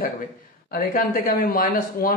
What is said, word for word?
থাকবে। আর এখান থেকে আমি মাইনাস ওয়ান